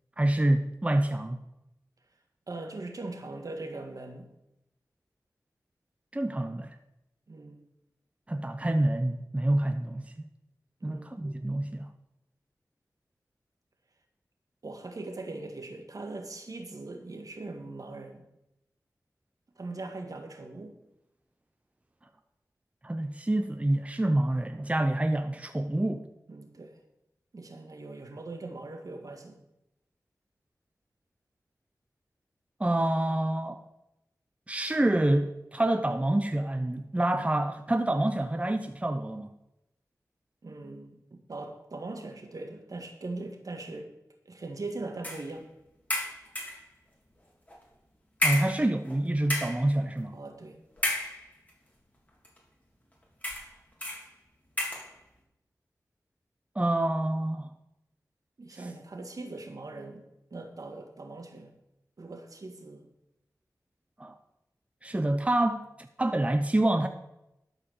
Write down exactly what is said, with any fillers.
还是外墙？呃，就是正常的这个门。正常的门。嗯。他打开门没有看见东西，那他看不见东西啊。我还可以再给你一个提示，他的妻子也是盲人，他们家还养着宠物。他的妻子也是盲人，家里还养着宠物。嗯，对，你想想有有什么东西跟盲人会有关系？啊、呃，是他的导盲犬拉他，他的导盲犬和他一起跳楼了吗？嗯，导导盲犬是对的，但是跟这但是很接近了，但不一样。啊，他是有一只导盲犬是吗？哦，对。呃，你想想，他的妻子是盲人，那导导盲犬，如果他妻子，啊，是的，他他本来期望他